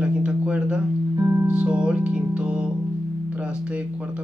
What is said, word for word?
la quinta cuerda, sol, quinto traste, cuarta